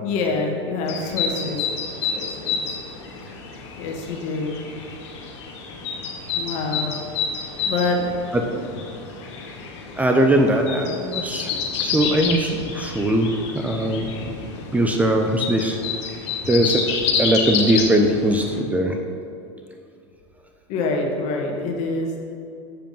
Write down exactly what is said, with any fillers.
Yeah, you have choices. Choices. Yes, you do. Wow. But But other than that, I was so I was full. Um, because uh, what's this? There's a, a lot of different foods there. right, right, it is.